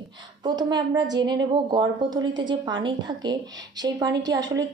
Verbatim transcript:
প্রথমে আমরা জেনে নেব গর্ভথলিতে যে পানি থাকে সেই পানিটি আসলে